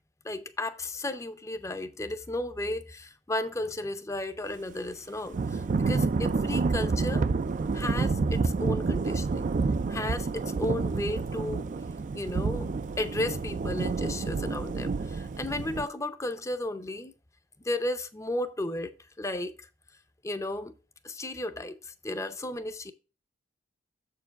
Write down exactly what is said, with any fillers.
Like, absolutely right. There is no way one culture is right or another is wrong, because every culture has its own conditioning, has its own way to, you know, address people and gestures around them. And when we talk about cultures only, there is more to it, like, you know, stereotypes. There are so many stereotypes